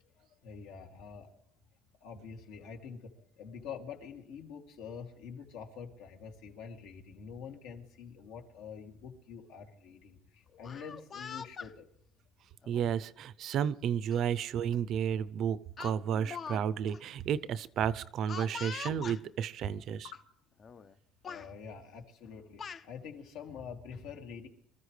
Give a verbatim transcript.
Uh, yeah, uh, obviously, I think uh, because but in ebooks, uh, ebooks offer privacy while reading. No one can see what uh, book you are reading unless you show them. Yes, some enjoy showing their book covers proudly. It sparks conversation with strangers. Uh, yeah, absolutely. I think some uh, prefer reading